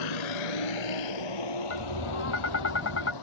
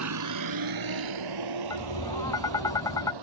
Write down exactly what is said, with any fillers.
(no speech)